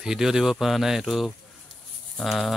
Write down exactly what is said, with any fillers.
ভিডিঅ' দিব পৰা নাই, এইটো